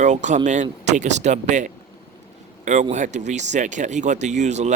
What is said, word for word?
Earl come in, take a step back. Earl gonna have to reset. He gonna have to use a lot.